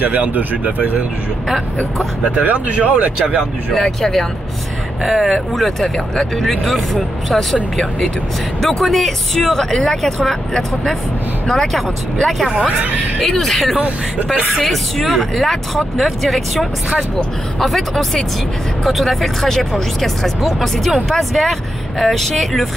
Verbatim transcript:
Caverne de, de la Caverne du Jura. Ah, euh, quoi? La Taverne du Jura ou la Caverne du Jura? La Caverne. Euh, ou la Taverne. Là, les deux vont. Ça sonne bien, les deux. Donc on est sur la quatre-vingts, la trente-neuf? Non, la quarante. La quarante. Et nous allons passer sur la trente-neuf, direction Strasbourg. En fait, on s'est dit, quand on a fait le trajet pour jusqu'à Strasbourg, on s'est dit on passe vers euh, chez le